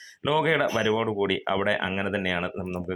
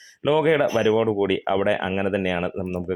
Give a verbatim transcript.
ലോകയുടെ വരവോടുകൂടി അവിടെ അങ്ങനെ തന്നെയാണ് നമുക്ക്